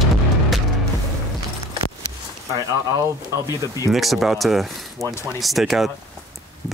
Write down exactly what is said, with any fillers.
All right, I'll I'll, I'll be the B-roll. Nick's about to uh, stake out